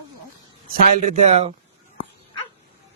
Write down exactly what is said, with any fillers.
সাইল রে দাও